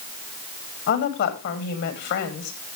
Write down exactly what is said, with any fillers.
On the platform he met friends,